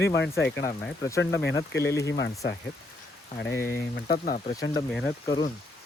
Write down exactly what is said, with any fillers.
ही माणसं ऐकणार नाही. प्रचंड मेहनत केलेली ही माणसं आहेत आणि म्हणतात ना, प्रचंड मेहनत करून